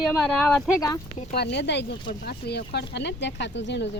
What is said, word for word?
અમારે આવા થઈ ગયા એકવાર નેદાઈ ગયું પણ પાછું એવું ખડતા નથી દેખાતું ઝીણું ઝીણું